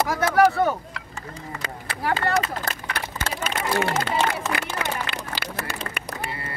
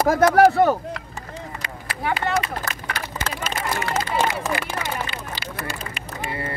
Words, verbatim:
Fuerte aplauso. Un aplauso. Que no se haya seguido de la nota.